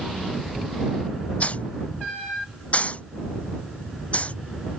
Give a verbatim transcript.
(no speech)